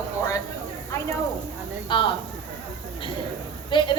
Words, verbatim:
for it. I know. Um, they,